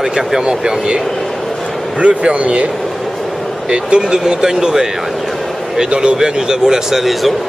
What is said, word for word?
Avec un ferment fermier, bleu fermier et tome de montagne d'Auvergne. Et dans l'Auvergne, nous avons la salaison.